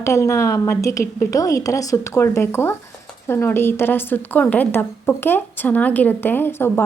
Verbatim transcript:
ಬಾಟಲ್ನ ಮಧ್ಯಕ್ಕೆ ಇಟ್ಬಿಟ್ಟು ಈ ಥರ ಸುತ್ಕೊಳ್ಬೇಕು. ಸೊ ನೋಡಿ ಈ ಥರ ಸುತ್ಕೊಂಡ್ರೆ ದಪ್ಪಕ್ಕೆ ಚೆನ್ನಾಗಿರುತ್ತೆ. ಸೊ